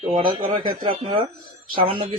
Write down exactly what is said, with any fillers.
তো অর্ডার করার ক্ষেত্রে আপনারা সামান্য